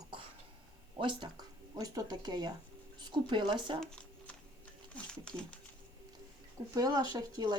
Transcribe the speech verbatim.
Ось так. Ось то таке я скупилася. Ось такі. Купила, ще хотіла